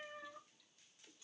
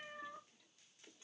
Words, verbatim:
(no speech)